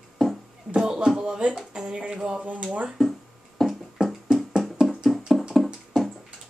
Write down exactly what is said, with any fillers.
built level of it, and then you're going to go up one more.